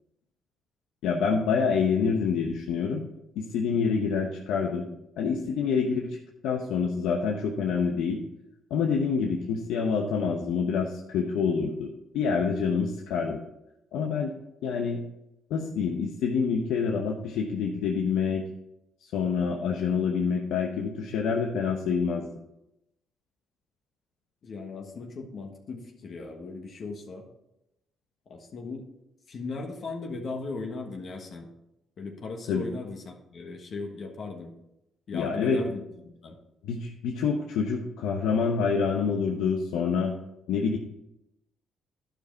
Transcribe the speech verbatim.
Ya ben bayağı eğlenirdim diye düşünüyorum. İstediğim yere girer çıkardım. Hani istediğim yere girip çıktıktan sonrası zaten çok önemli değil. Ama dediğim gibi kimseye hava atamazdım. O biraz kötü olurdu. Bir yerde canımı sıkardım. Ama ben yani nasıl diyeyim istediğim ülkeye de rahat bir şekilde gidebilmek, sonra ajan olabilmek belki bu tür şeyler de fena sayılmazdı. Yani aslında çok mantıklı bir fikir ya. Böyle bir şey olsa. Aslında bu filmlerde falan da bedavaya oynardın ya sen. Böyle parasız Tabii. oynardın sen. Ee, şey yapardın. Ya Yardım evet ederdin filmden. bir- birçok çocuk kahraman hayranım olurdu. Sonra ne bileyim